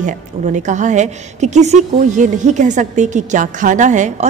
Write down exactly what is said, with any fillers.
है। उन्होंने कहा है कि किसी को ये नहीं कह सकते कि क्या खाना है और